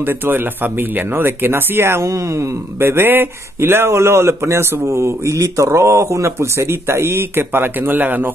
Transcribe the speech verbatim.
dentro de la familia, ¿no? De que nacía un bebé y luego, luego le ponían su hilito rojo, una pulserita ahí, que para que no le hagan